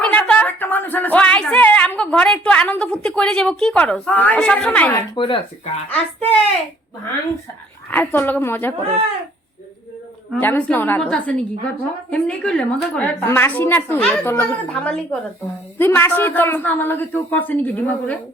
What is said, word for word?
একটা মানুষ ও আইছে আমগো ঘরে একটু আনন্দ ফুর্তি করে যাব কি করস সব সময় না কইরা আছে কাজ আস্তে ভাঙসা আর তোর লগে মজা করে জানিস না ওরা মজা আছে নাকি গপ এমনি কইলে মজা করে মাসি না তুই তোর লগে ধামালি করে তো তুই মাসি তোর আমার লগে কেউ করছে নাকি ডিমা করে